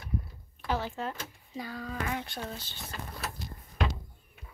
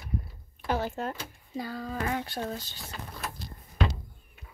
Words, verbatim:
I like that. No, actually, let's just...